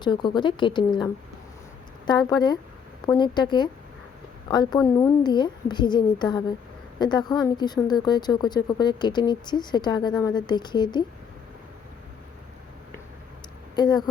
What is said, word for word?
চৌকো করে কেটে নিলাম। তারপরে পনিরটাকে অল্প নুন দিয়ে ভিজে নিতে হবে। দেখো আমি কি সুন্দর করে চৌকো চৌকো করে কেটে নিচ্ছি, সেটা আগে তোমাদের দেখিয়ে দিই। এই দেখো